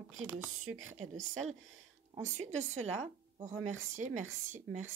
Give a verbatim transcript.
rempli de sucre et de sel. Ensuite de cela, remercier, merci, merci.